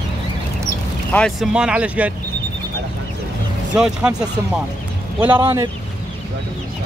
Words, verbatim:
هاي السمان على ايش قد؟ على خمسة. زوج خمسة سمان. ولا رانب؟